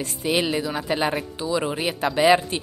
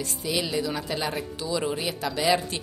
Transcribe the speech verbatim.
Stelle, Donatella Rettore, Orietta Berti,